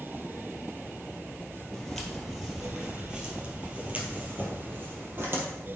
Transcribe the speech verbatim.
(no speech)